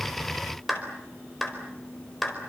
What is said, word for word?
(no speech)